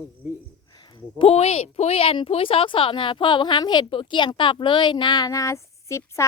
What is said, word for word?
พุ้ยพุ้ยอันพุ้ยซอกสอบนะพ่อบ่ห้ามเห็ดเกี่ยงตับเลยหน้าหน้าสิบ